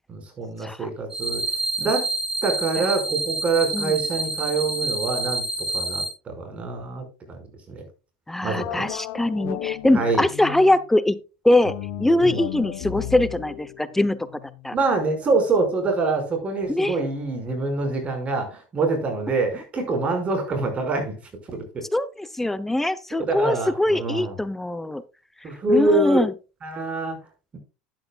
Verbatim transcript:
そんな生活だったから、ここから会社に通うのはなんとかなったかなって感じですね。ああ、確かにね。でも、はい、朝早く行って有意義に過ごせるじゃないですか、ジムとかだったら。まあね、そうそうそう、だからそこにすごいいい自分の時間が持てたので、ね、結構満足感が高いんですよ。それで。そうですよね。そこはすごいいいと思う。工夫かな。